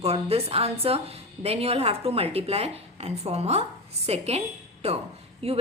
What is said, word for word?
got this answer. Then you all have to multiply and form a second term. You